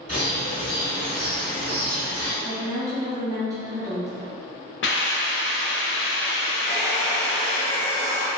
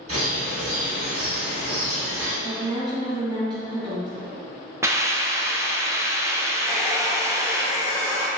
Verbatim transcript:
I imagine never meant to hurt him.